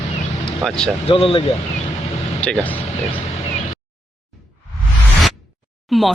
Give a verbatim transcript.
আচ্ছা জলের লেগে ঠিক আছে।